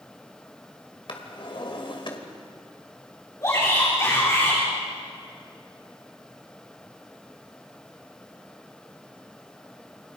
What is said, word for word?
(no speech)